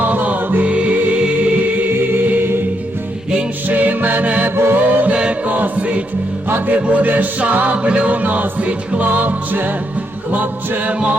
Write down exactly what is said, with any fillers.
Інший мене буде косить, а ти будеш шаблю носить, хлопче, хлопче.